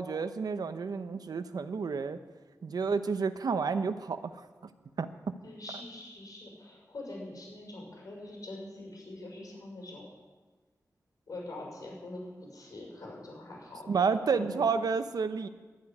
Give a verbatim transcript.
我觉得是那种，就是你只是纯路人，你就就是看完你就跑。对，是是是，或者你是那种磕的是真 C P，就是像那种我也不知道结婚的夫妻，可能就还好。什么邓超跟孙俪？